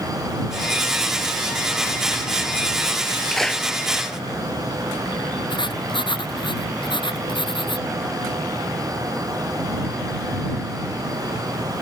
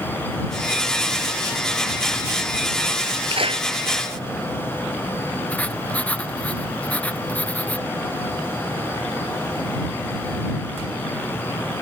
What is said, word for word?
(no speech)